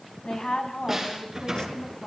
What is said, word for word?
They had, however, replaced